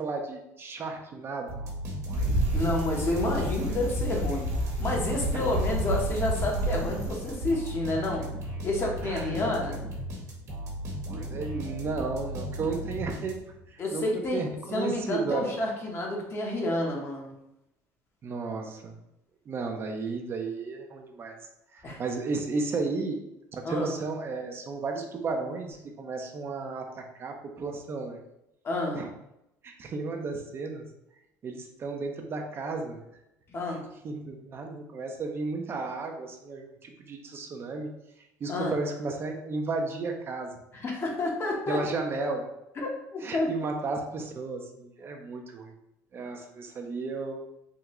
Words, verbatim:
falar de Sharknado? Não, mas eu imagino que deve ser ruim. Mas esse pelo menos eu acho que você já sabe que é ruim pra você assistir, né não? Esse é o que tem a Rihanna? Não, não que eu não tenha. Eu não sei que tem, se eu não me engano, tem um Sharknado que tem a Rihanna, mano. Nossa. Não, daí, daí é ruim demais. Mas esse, esse aí, pra ter ah. noção, é, são vários tubarões que começam a atacar a população, né? Ah. Em uma das cenas, eles estão dentro da casa ah. e do nada começa a vir muita água, assim, um tipo de tsunami, e os ah. tubarões começam a invadir a casa pela janela e matar as pessoas. Assim. É muito ruim. Essa, essa ali eu...